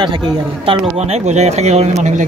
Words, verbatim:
থাকে ইয়াৰে তাৰ লগোৱা নাই বজাই থাকে কাৰণে মানুহবিলাক